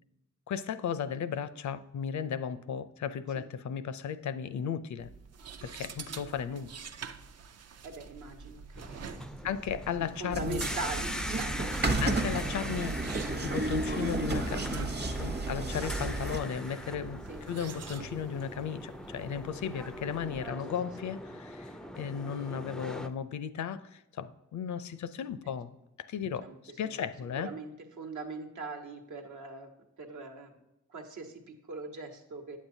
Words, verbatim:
Questa cosa delle braccia mi rendeva un po', tra Sì. virgolette, fammi passare il termine, "inutile", perché non potevo fare nulla. Eh beh, immagino, credo. Anche allacciarmi anche allacciarmi il bottoncino di una camicia, allacciare il pantalone, mettere Sì. chiudere un bottoncino di una camicia, cioè era impossibile perché le mani erano gonfie e non avevo la mobilità, insomma una situazione un Eh, po', ti dirò, diciamo che sono spiacevole, eh. sicuramente fondamentali per per qualsiasi piccolo gesto che